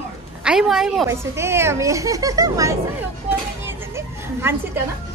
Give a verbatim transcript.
আহিব আহিব পাইছো দেই আমি মাইছে অকণমানি এজনী আনছি তেওঁ না